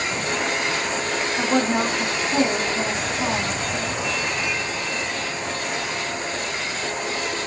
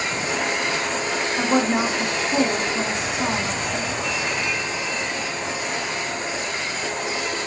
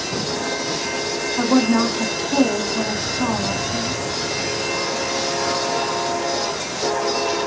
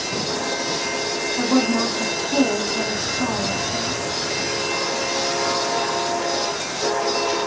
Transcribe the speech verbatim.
I would not have cared what a star said.